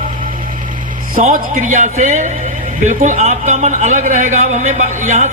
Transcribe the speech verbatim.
शौच क्रिया से बिल्कुल आपका मन अलग रहेगा। अब हमें यहाँ